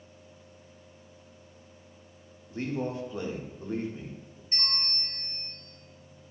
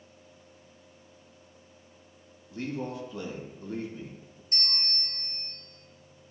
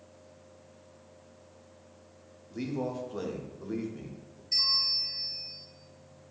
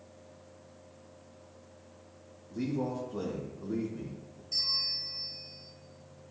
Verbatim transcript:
Leave off playing, believe me.